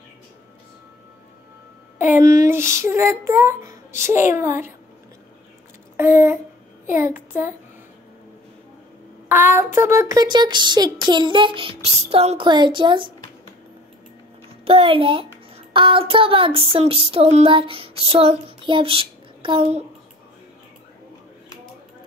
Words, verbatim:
Ee, şurada şey var. Ee, yakta. Alta bakacak şekilde piston koyacağız. Böyle. Alta baksın pistonlar. Son yapışkan.